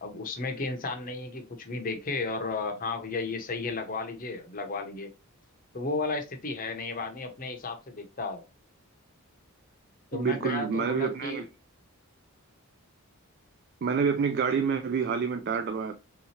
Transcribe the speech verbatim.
अब उसमें कि इंसान नहीं है कि कुछ भी देखे और अ, हाँ भैया ये सही है लगवा लीजिए, लगवा लीजिए। तो वो वाला स्थिति है नहीं, अब आदमी अपने हिसाब से देखता है। तो मैं बिल्कुल। गया तो मैं भी बोला अपने कि मैंने भी अपनी गाड़ी में अभी हाल ही में टायर डलवाया।